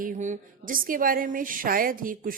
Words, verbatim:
हूँ जिसके बारे में शायद ही कुछ